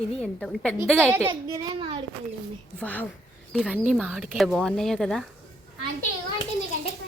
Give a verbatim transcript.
ఇది ఎంత పెద్దగా అయితే వావ్ ఇవన్నీ మామిడికాయ బాగున్నాయో కదా.